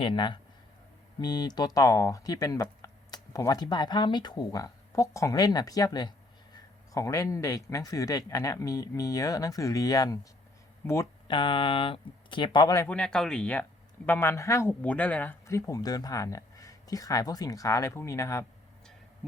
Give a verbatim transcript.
เห็นนะมีตัวต่อที่เป็นแบบผมอธิบายภาพไม่ถูกอ่ะพวกของเล่นอ่ะเพียบเลยของเล่นเด็กหนังสือเด็กอันเนี้ยมีมีเยอะหนังสือเรียนบูธอ่าเคป๊อปอะไรพวกเนี้ยเกาหลีอ่ะประมาณ ห้าหก บูธได้เลยนะที่ผมเดินผ่านเนี่ยที่ขายพวกสินค้าอะไรพวกนี้นะครับ